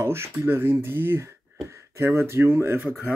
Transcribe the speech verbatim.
Schauspielerin, die Cara Dune verkörpert.